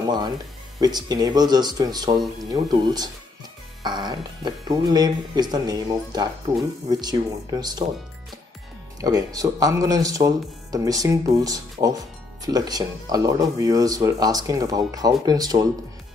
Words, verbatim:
command which enables us to install new tools, and the tool name is the name of that tool which you want to install. Okay, so I'm gonna install the missing tools of Fluxion. A lot of viewers were asking about how to install